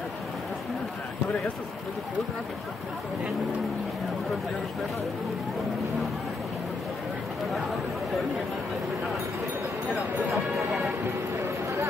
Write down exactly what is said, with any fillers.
Aber der erste ist wirklich großartig.